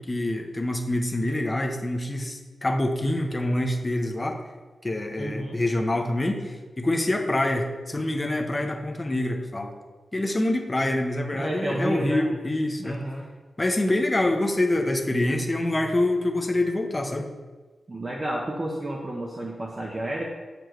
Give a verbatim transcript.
que tem umas comidas assim, bem legais. Tem um X Caboquinho, que é um lanche deles lá, que é, é Uhum. regional também. E conheci a praia. Se eu não me engano, é a Praia da Ponta Negra que fala. E eles chamam de praia, né? Mas na verdade É, é o é um rio, rio. né? Isso, é. Uhum. Mas assim, bem legal. Eu gostei da, da experiência e é um lugar que eu, que eu gostaria de voltar, sabe? Legal. Tu conseguiu uma promoção de passagem aérea?